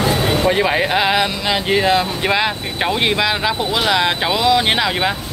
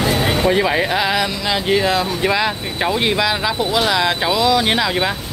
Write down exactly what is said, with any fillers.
Cô dì Bảy, à, dì, dì ba, cháu dì ba ra phụ là cháu như thế nào dì ba?